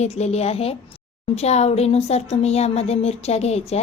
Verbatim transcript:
घेतलेली आहे. तुमच्या आवडीनुसार तुम्ही यामध्ये मिरच्या घ्यायच्या.